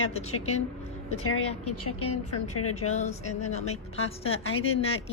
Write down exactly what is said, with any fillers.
I have the chicken, the teriyaki chicken from Trader Joe's, and then I'll make the pasta. I did not eat